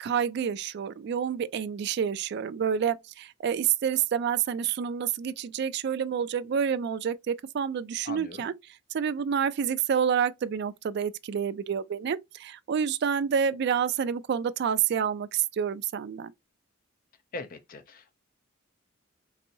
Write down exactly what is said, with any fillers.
kaygı yaşıyorum, yoğun bir endişe yaşıyorum. Böyle, eee, ister istemez, hani, sunum nasıl geçecek, şöyle mi olacak, böyle mi olacak diye kafamda Anlıyorum. düşünürken tabii bunlar fiziksel olarak da bir noktada etkileyebiliyor beni. O yüzden de biraz, hani, bu konuda tavsiye almak istiyorum senden. Elbette.